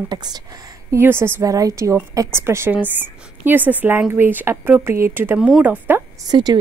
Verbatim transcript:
context, uses variety of expressions, uses language appropriate to the mood of the situation.